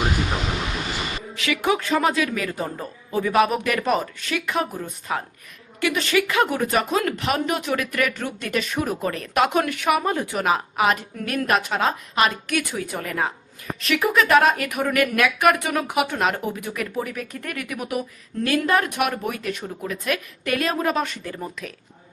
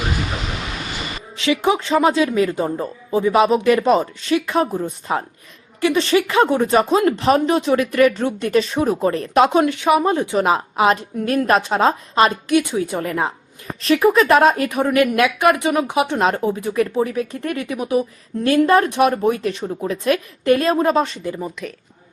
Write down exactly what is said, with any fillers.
শিক্ষক সমাজের মেরুদণ্ড, অভিভাবকদের পর শিক্ষা গুরুস্থান। কিন্তু শিক্ষাগুরু যখন ভণ্ড চরিত্রের রূপ দিতে শুরু করে তখন সমালোচনা আর নিন্দা ছাড়া আর কিছুই চলে না। শিক্ষকের দ্বারা এ ধরনের ন্যাক্কারজনক ঘটনার অভিযোগের পরিপ্রেক্ষিতে রীতিমতো নিন্দার ঝড় বইতে শুরু করেছে তেলিয়ামুড়াবাসীদের মধ্যে।